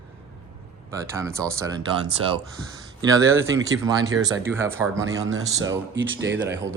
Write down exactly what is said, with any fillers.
by the time it's all said and done. So, you know, the other thing to keep in mind here is I do have hard money on this. So each day that I hold